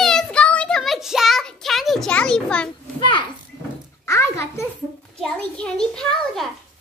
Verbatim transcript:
is going to make gel candy jelly fun first. I got this jelly candy powder.